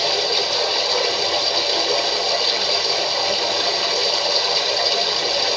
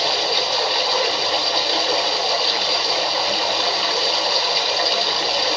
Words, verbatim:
(no speech)